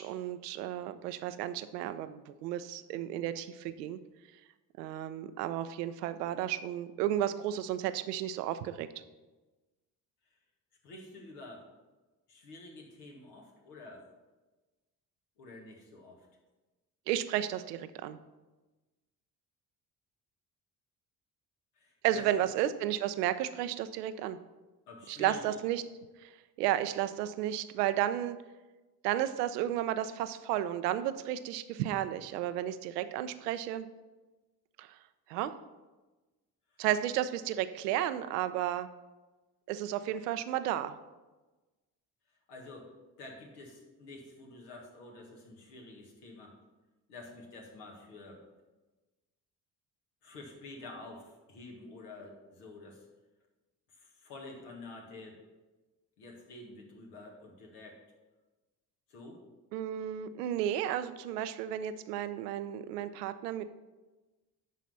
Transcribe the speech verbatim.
und, äh aber ich weiß gar nicht mehr, aber worum es in in der Tiefe ging. Ähm, aber auf jeden Fall war da schon irgendwas Großes, sonst hätte ich mich nicht so aufgeregt. Sprichst du über schwierige Themen oft oder oder nicht so oft? Ich spreche das direkt an. Also, Das wenn was ist, wenn ich was merke, spreche ich das direkt an. ob Ich lasse schwierig das nicht ja, ich lasse das nicht, weil dann dann ist das irgendwann mal das Fass voll und dann wird's richtig gefährlich. Aber wenn ich's direkt anspreche, ja. Das heißt nicht, dass wir's direkt klären, aber es ist auf jeden Fall schon mal da. Also, da gibt es nichts, wo du sagst: „Oh, das ist 'n schwieriges Thema. Lass mich das mal für für später aufheben“ oder so, das volle Granate, jetzt reden wir drüber und direkt so? Hm, ne, also zum Beispiel, wenn jetzt mein mein mein Partner mi